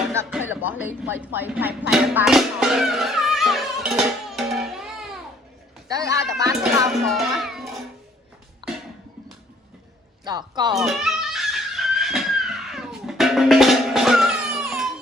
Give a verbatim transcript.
đặt hay là bỏ lên mày mày mày mày ba cái ai ta bán cái đâu khó đỏ cò